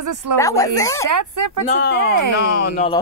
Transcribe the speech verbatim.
That was it. That's it for no, today. No, no, no.